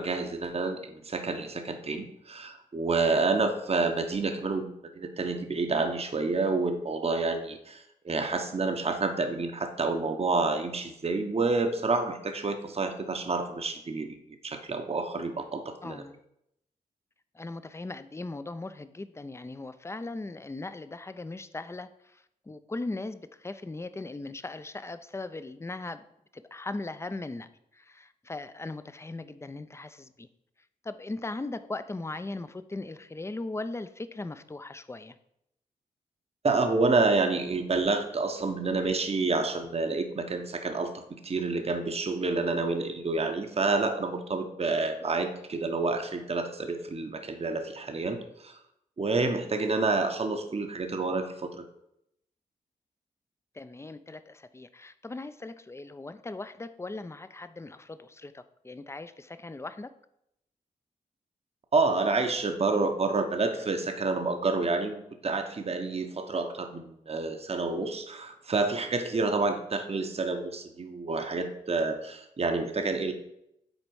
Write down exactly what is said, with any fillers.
باجهّز إن أنا أنقل من سكن لسكن تاني، وأنا في مدينة كمان والمدينة التانية دي بعيدة عني شوية، والموضوع يعني آآ حاسس إن أنا مش عارف أبدأ منين حتى أو الموضوع يمشي إزاي، وبصراحة محتاج شوية نصايح كده عشان أعرف أمشّي الدنيا دي بشكل أو بآخر يبقى ألطف من اللي أنا آه. فيه. أنا متفهّمة قد إيه الموضوع مُرهق جدًا، يعني هو فعلًا النقل ده حاجة مش سهلة، وكل الناس بتخاف إن هي تنقل من شقة لشقة بسبب إنها بتبقى حاملة هَم النقل، فأنا متفهّمة جدًا اللي أنت حاسس بيه. طَب أنت عندك وقت معيّن المفروض تنقل خلاله والّا الفكرة مفتوحة شوية؟ لأ، هو أنا يعني بلّغت أصلًا بإن أنا ماشي عشان لقيت مكان سكن ألطف بكتير اللي جنب الشغل اللي أنا ناوي أنقل له يعني، فلأ، أنا مرتبط بميعاد كده اللي هو آخري ثلاث أسابيع في المكان اللي أنا فيه حاليًا، ومحتاج إن أنا أخلّص كل الحاجات اللي ورايا في الفترة دي. تمام، ثلاث أسابيع. طَب أنا عايزة أسألك سؤال، هو أنت لوحدك والّا معاك حد من أفراد أسرتك؟ يعني أنت عايش في سكن لوحدك؟ آه، أنا عايش برّه برّه البلد في سكن أنا مأجّره يعني، وكنت قاعد فيه بقى لي فترة أكتر من آه، سنة ونُص، ففي حاجات كتيرة طبعًا جبتها خلال السنة ونُص دي، وحاجات آه، يعني محتاج أنقلها.